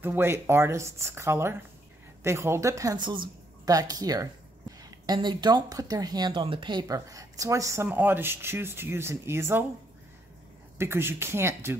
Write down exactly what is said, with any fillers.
the way artists color. They hold their pencils back here, and they don't put their hand on the paper. That's why some artists choose to use an easel, because you can't do